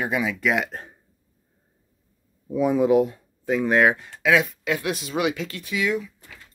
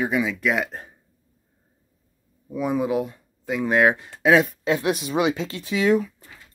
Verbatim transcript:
you're going to get one little thing there. And if, if this is really picky to you,